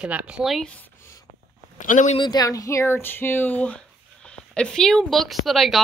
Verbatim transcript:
in that place. And then we moved down here to a few books that I got